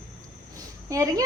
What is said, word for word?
ഇറങ്ങി